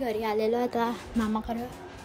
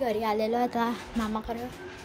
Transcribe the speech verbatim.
घरी आलेलो आता मामाकडे.